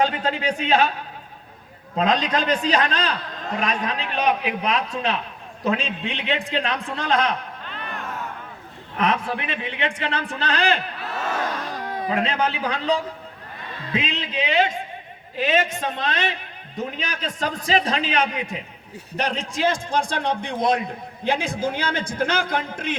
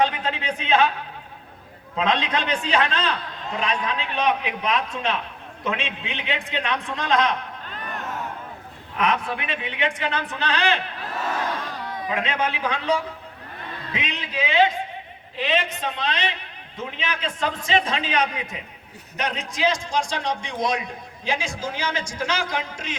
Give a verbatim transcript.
भी तनी बेसी यहाँ पढ़ल लिखल बेसी है ना। तो राजधानी के लोग एक बात सुना, तो बिल गेट्स के नाम सुना लहा? आप सभी ने बिल गेट्स का नाम सुना है? पढ़ने वाली बहन लोग, बिल गेट्स एक समय दुनिया के सबसे धनी आदमी थे, the richest person of the world. यानी इस दुनिया में जितना कंट्री